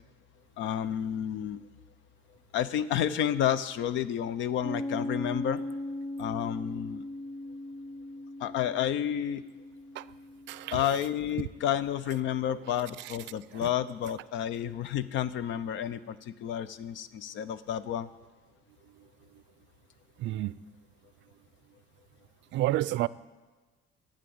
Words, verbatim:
Um, I think I think that's really the only one I can remember. Um, I, I I kind of remember part of the plot, but I really can't remember any particular scenes instead of that one. Mm. What are some